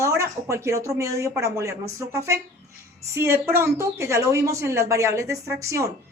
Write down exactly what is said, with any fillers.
o cualquier otro medio para moler nuestro café. Si de pronto, que ya lo vimos en las variables de extracción,